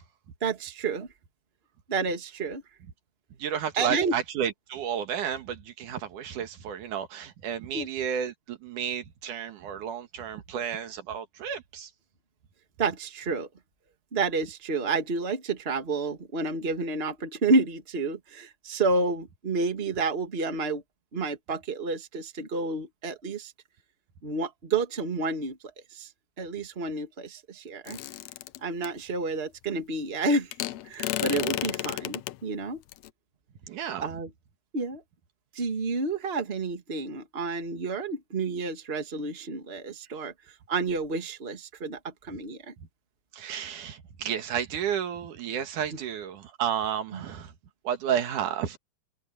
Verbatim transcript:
That's true. That is true. You don't have to And act- I actually do all of them, but you can have a wish list for, you know, immediate, mid-term, or long-term plans about trips. That's true. That is true. I do like to travel when I'm given an opportunity to. So maybe that will be on my my bucket list, is to go at least one, go to one new place. At least one new place this year. I'm not sure where that's going to be yet, but it will be fun, you know? Yeah. Uh, yeah. Do you have anything on your New Year's resolution list or on your wish list for the upcoming year? Yes, I do. Yes, I do. Um, what do I have?